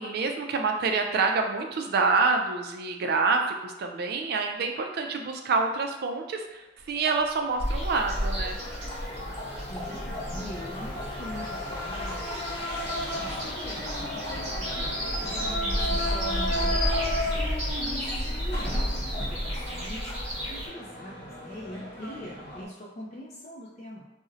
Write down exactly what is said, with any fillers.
Mesmo que a matéria traga muitos dados e gráficos também, ainda é importante buscar outras fontes se ela só mostra um lado, né? Conhecimento das relações, né, e amplia também sua compreensão do tema.